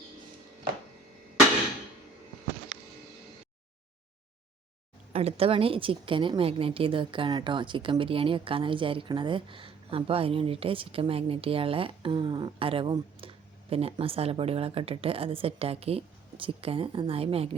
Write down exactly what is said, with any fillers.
അടുത്ത പണി chicken marinate ചെയ്ത് വെക്കുകയാണ് കേട്ടോ. ചിക്കൻ ബിരിയാണി വെക്കാമെന്ന് വിചാരിക്കണത്. അപ്പോൾ അതിന് വേണ്ടിയിട്ട് ചിക്കൻ മാഗ്നേറ്റ് ചെയ്യാനുള്ള അരവും പിന്നെ മസാലപ്പൊടികളൊക്കെ ഇട്ടിട്ട് അത് സെറ്റാക്കി ചിക്കൻ നന്നായി മാഗ്നേറ്റ്